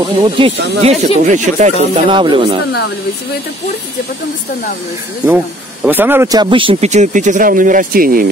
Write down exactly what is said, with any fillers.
Вот здесь, здесь это уже считается устанавливано. Восстанавливаете. Вы это портите, а потом восстанавливаете. Ну, восстанавливаете обычными пятитравными растениями.